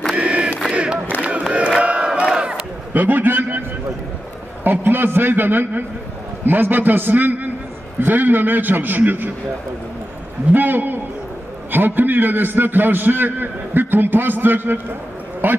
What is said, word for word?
Ve bugün Abdullah Zeydan'ın mazbatasının verilmemeye çalışılıyor. Bu halkın iradesine karşı bir kumpastır.